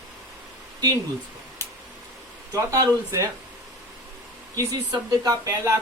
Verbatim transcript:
तीन रूल्स। चौथा रूल्स है किसी शब्द का पहला